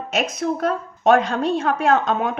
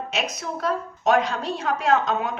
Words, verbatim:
x होगा और हमें यहाँ पे अमाउंट